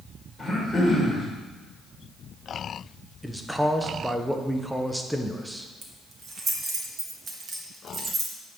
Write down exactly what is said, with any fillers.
It is caused by what we call a stimulus.